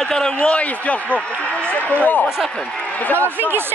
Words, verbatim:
I don't know what he's just... What? What's happened? No, I think it's...